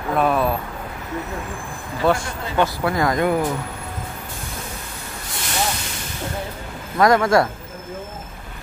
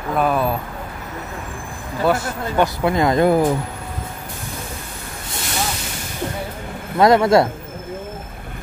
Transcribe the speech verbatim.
ल बस बस पनि आयो मजा मजा